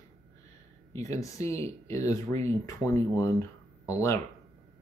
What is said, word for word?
you can see it is reading twenty-one eleven.